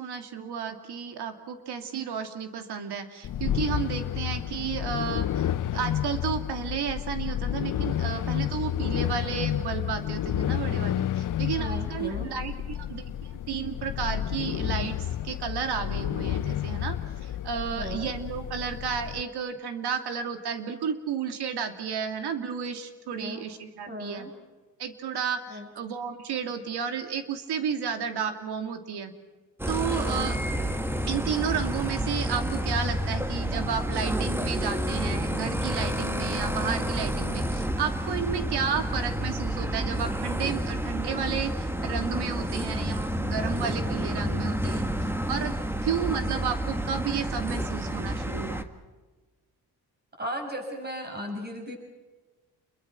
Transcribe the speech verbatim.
होना शुरू हुआ कि आपको कैसी रोशनी पसंद है? क्योंकि हम देखते हैं कि अ, आजकल तो पहले ऐसा नहीं होता था लेकिन अ, पहले तो वो पीले वाले बल्ब आते होते थे ना बड़े वाले। लेकिन हुँ, आजकल हुँ। लाइट भी हम देखते हैं तीन प्रकार की लाइट्स के कलर आ गए हुए हैं जैसे है ना? अ, हाँ, येलो कलर का एक ठंडा कलर होता है, बिल्कुल कूल शेड आती है, है ना? ब्लूइश थोड़ी हाँ, शेड आती है। हाँ, एक थोड़ा हाँ। वार्म शेड होती है और एक उससे भी ज़्यादा डार्क वार्म होती है। तो अ, इन तीनों रंगों में से आपको क्या लगता है कि जब आप लाइटिंग में जाते हैं, घर की लाइटिंग में या बाहर की लाइटिंग में, आपको इनमें क्या फ़र्क महसूस होता है जब आप ठंडे अ, ठंडे वाले रंग में होते हैं या गरम वाले पीले रंग में होते हैं? और क्यों मतलब आपको कब ये सब महसूस होना शुरू हुआ? हाँ, जैसे मैं अ, धीरे-धीरे